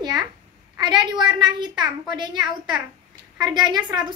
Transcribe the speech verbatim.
ya. Ada di warna hitam, kodenya outer. Harganya seratus